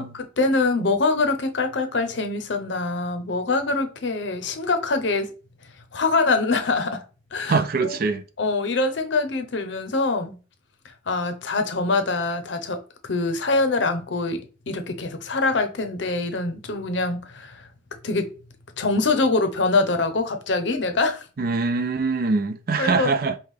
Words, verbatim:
그때는 뭐가 그렇게 깔깔깔 재밌었나. 뭐가 그렇게 심각하게 화가 났나. 아 그렇지. 어 이런 생각이 들면서 아 다 저마다 다 저 그 사연을 안고 이 이렇게 계속 살아갈 텐데 이런 좀 그냥 그 되게 정서적으로 변하더라고 갑자기 내가. 음. 그래서